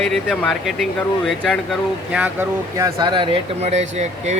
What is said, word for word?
કઈ રીતે માર્કેટિંગ કરવું, વેચાણ કરવું, ક્યાં કરવું, ક્યાં સારા રેટ મળે છે, કેવી